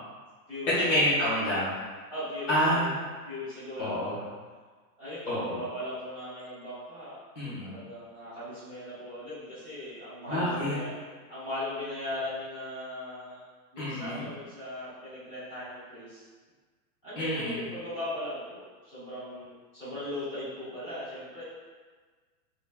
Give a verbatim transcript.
Ito ngayong taon lang. Ah, few weeks Ah, ago few weeks ago lang oo. pala. Ayun po Oo. pagka pala po namin nagbangka, Hmm. talagang nakakadismaya na po agad kasi ang mahal ko Bakit? binaya ang mahal ko binayaran dun na dun sa Mm. ano, dun sa pinagrentahan niyang place. Ano lang po, Mm. mababa pa lang po. Sobrang sobrang low tide po pala siyempre